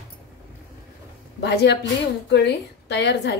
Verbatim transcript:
भाजी आपली उकळी तयार झाली.